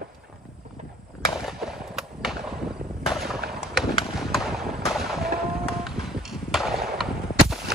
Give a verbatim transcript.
(no speech)